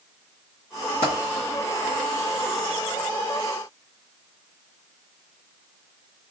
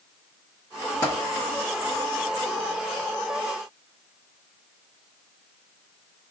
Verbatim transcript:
(no speech)